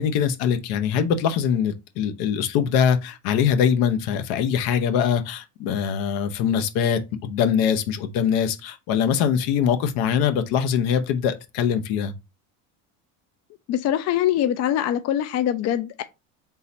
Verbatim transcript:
خلّيني كده أسألِك يعني هل بتلاحظي إن ال ال الأسلوب ده عليها دايمًا ف في أي حاجة بقى ب في مناسبات، قدّام ناس، مش قدّام ناس، والّا مثلًا في مواقف معيّنة بتلاحظي إن هي بتبدأ تتكلّم فيها؟ بصراحة يعني هي بتعلّق على كل حاجة بجد.